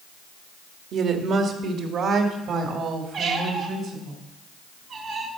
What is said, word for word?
Yet it must be derived by all from one principle.